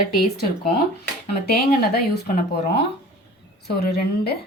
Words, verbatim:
Taste இருக்கும். நம்ம தேங்காய் எண்ணெய் தான் யூஸ் பண்ண போகிறோம். ஸோ ஒரு ரெண்டு